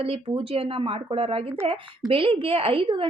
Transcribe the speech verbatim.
ಪೂಜೆಯನ್ನು ಮಾಡ್ಕೊಳ್ಳೋರಾಗಿದ್ದರೆ ಬೆಳಿಗ್ಗೆ ಐದು ಗಂಟೆ